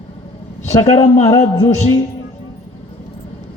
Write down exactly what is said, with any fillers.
Sakharam Maharaj Joshi,